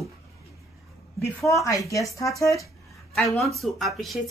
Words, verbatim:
Before I get started, I want to appreciate